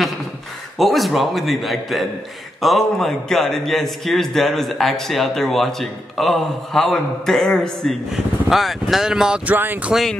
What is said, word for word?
What was wrong with me back then? Oh my god, and yes, Kira's dad was actually out there watching. Oh, how embarrassing. Alright, now that I'm all dry and clean,